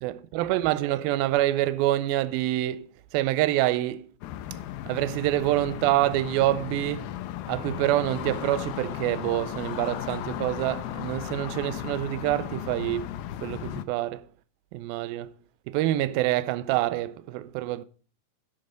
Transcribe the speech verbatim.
Sì, però poi immagino che non avrai vergogna di, sai, magari hai, avresti delle volontà, degli hobby a cui però non ti approcci perché, boh, sono imbarazzanti o cosa. Non- se non c'è nessuno a giudicarti, fai quello che ti pare, immagino. E poi mi metterei a cantare, pr- proba-